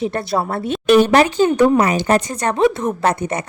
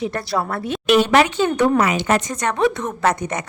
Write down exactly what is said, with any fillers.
সেটা জমা দিয়ে এইবার কিন্তু মায়ের কাছে যাব ধূপবাতি দেখা।